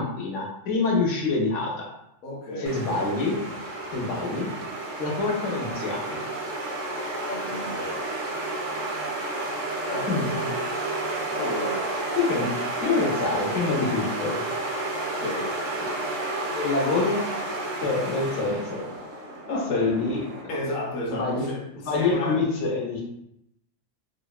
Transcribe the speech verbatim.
lampadina prima di uscire di casa. Ok. Se sbagli, se sbagli, la porta non si apre. Io pensavo, prima di tutto, che il lavoro, cioè, nel senso, ma sei lì, esatto, esatto. Sbagli, sbagli il quiz e dici,